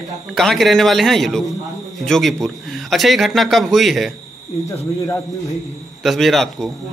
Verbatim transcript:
कहाँ के रहने वाले हैं ये लोग? जोगीपुर। अच्छा, ये घटना कब हुई है? दस बजे रात में हुई। दस बजे रात को।